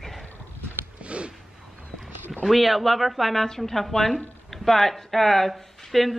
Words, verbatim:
We uh, love our fly mask from Tough One, but uh, Spins